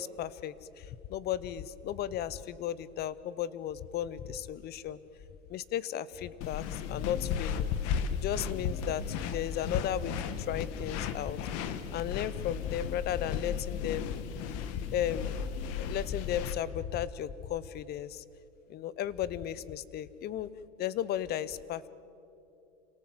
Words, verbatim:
is perfect. Nobody is nobody has figured it out. Nobody was born with a solution. Mistakes are feedbacks and not failing. It just means that there is another way to try things out and learn from them rather than letting them um letting them sabotage your confidence. You know, everybody makes mistake. Even there's nobody that is perfect.